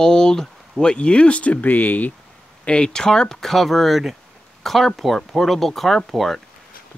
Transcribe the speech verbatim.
old, what used to be a tarp-covered carport, portable carport.